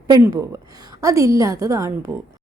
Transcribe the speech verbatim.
പെൺപൂവ്, അതില്ലാത്തത് ആൺപൂവ്.